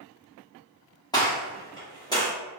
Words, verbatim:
(no speech)